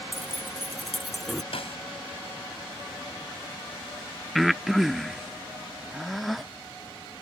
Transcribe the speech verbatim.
(no speech)